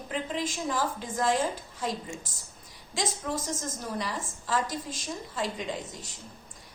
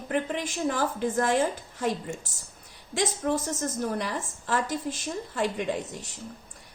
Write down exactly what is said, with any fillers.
preparation of desired hybrids. This process is known as artificial hybridization.